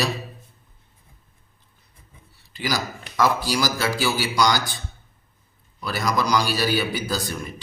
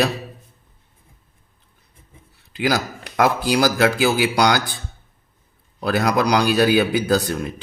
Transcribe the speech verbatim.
ठीक है ना। अब कीमत घट के होगी पाँच और यहाँ पर मांगी जा रही है अभी दस यूनिट।